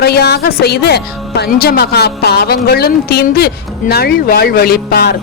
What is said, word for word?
முறையாக செய்த பஞ்சமகா பாவங்களும் தீர்ந்து நல்வாழ்வளிப்பார்.